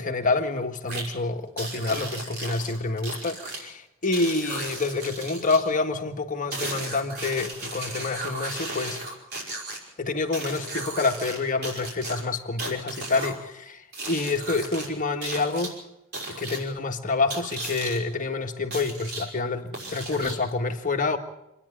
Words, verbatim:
En general a mí me gusta mucho cocinar, lo que es cocinar siempre me gusta. Y desde que tengo un trabajo, digamos, un poco más demandante con el tema de gimnasio, pues he tenido como menos tiempo para hacer, digamos, recetas más complejas y tal. Y, y esto, este último año y algo, que he tenido más trabajo, sí que he tenido menos tiempo y pues al final recurres o a comer fuera